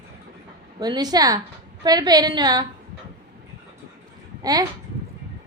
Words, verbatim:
പൊന്നിഷ ഇപ്പഴ പേരെന്നുവാ ഏ